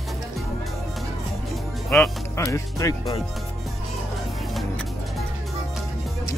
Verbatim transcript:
Ja, det är steak bud.